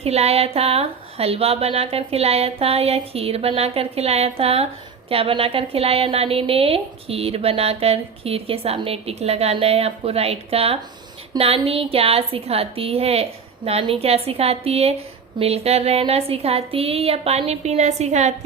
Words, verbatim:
खिलाया था? हलवा बनाकर खिलाया था या खीर बनाकर खिलाया था? क्या बनाकर खिलाया नानी ने? खीर बनाकर। खीर के सामने टिक लगाना है आपको राइट का। नानी क्या सिखाती है? नानी क्या सिखाती है? मिलकर रहना सिखाती है या पानी पीना सिखाती है?